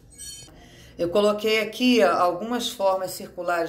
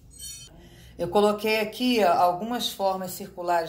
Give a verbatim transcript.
Eu coloquei aqui ó, algumas formas circulares